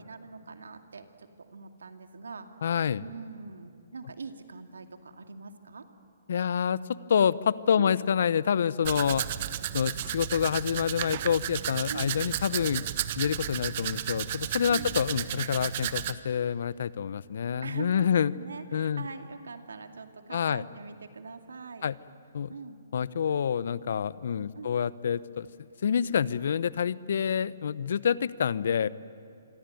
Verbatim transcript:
になるのかなってちょっと思ったんですが、はい。うん、なんかいい時間帯とかありますか？いや、ちょっとパッと思いつかないで、多分その、その仕事が始まる前と起きた間に多分入れることになると思うんですよ。ちょっとそれはちょっと、うん、これから検討させてもらいたいと思いますね。うそうですん、ね。うん。はい、よかったらちょっと考はい。えてみてください。はい。そう、うん。まあ、今日なんか、うん、うん。そうやってちょっと、す睡眠時間自分で足りてもうずっとやってきたんで